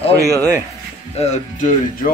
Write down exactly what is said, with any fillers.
What do you got there? Uh, dirty dry.